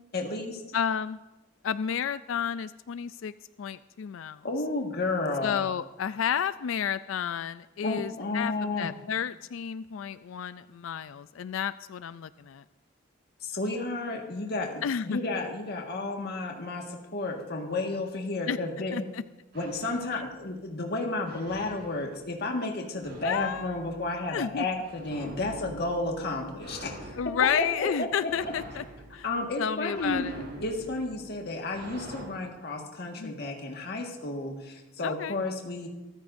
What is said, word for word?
at least? Um, a marathon is twenty-six point two miles. Oh, girl. So, a half marathon is half of that, Mm-mm. thirteen point one miles, and that's what I'm looking at. Sweetheart, you got you got you got all my my support from way over here, 'cause then when sometime the way my bladder works, if I make it to the bathroom before I have a accident, that's a goal accomplished. Right? Um, it's Tell me about funny it. it's funny you said that. I used to run cross country back in high school, so of Okay. course we